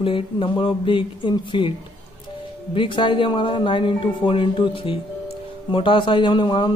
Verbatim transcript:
Calculate number of brick in feet. Brick size है हमारा nine into four into three. Motor size हमने माना